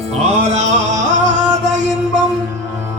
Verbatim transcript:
ஆலா